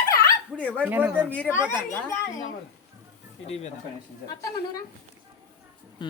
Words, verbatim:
ఇప్పుడు ఎవరు పోతే మీరే పోతారా? అత్త మనోరా